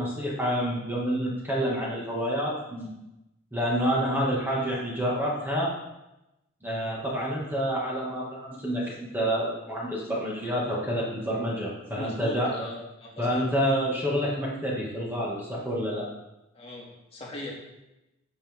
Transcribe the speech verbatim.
نصيحة يوم إن نتكلم عن الهوايات، لأنه أنا هذه الحاجة يعني جربتها. آه، طبعا أنت على ما فهمت أنك أنت مهندس برمجيات أو كذا في البرمجة، فأنت مظبوط، دا اه اه فأنت مظبوط. شغلك مكتبي في الغالب، صح ولا لا؟ اه صحيح.